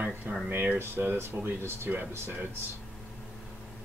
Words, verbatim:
Our mayor, so this will be just two episodes.